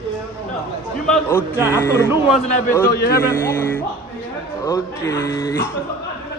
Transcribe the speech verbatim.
You must. Okay. I put the new ones in that bitch though. You hear me? Okay.